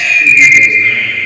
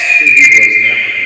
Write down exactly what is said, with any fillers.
(no speech)